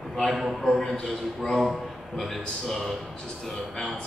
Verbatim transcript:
provide more programs as we grow, but it's uh, just a balance.